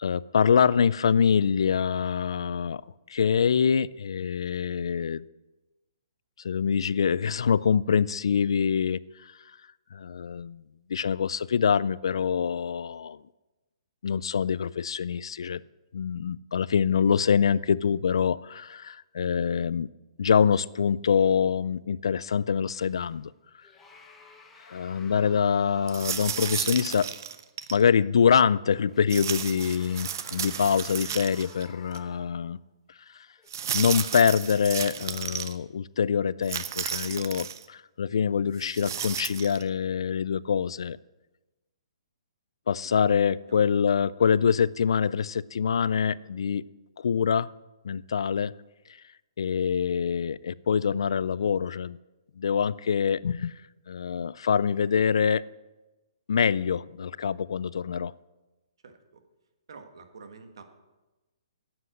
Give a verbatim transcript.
Uhm, parlarne in famiglia okay, ehm, se tu mi dici che che sono comprensivi, uhm, diciamo posso fidarmi, però non sono dei professionisti, cioè, mhmm, alla fine non lo sei neanche tu, però, ehm, già uno spunto interessante me lo stai dando. Ehm, andare da da un professionista magari durante il periodo di di pausa, di ferie per non perdere, uhm, ulteriore tempo. Cioè io alla fine voglio riuscire a conciliare le due cose. Passare quel quelle due settimane, tre settimane di cura mentale, ehm, e poi tornare al lavoro. Cioè devo anche, uhm, farmi vedere meglio dal capo quando tornerò. Certo, però la cura menta